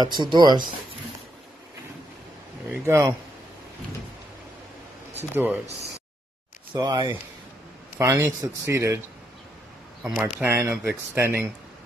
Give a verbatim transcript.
Got two doors. There you go. Two doors. So I finally succeeded on my plan of extending